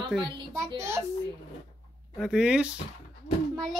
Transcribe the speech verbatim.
Ate. Datis. Datis. Mali.